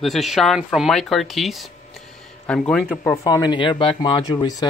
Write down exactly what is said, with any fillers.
This is Sean from My Car Keys. I'm going to perform an airbag module reset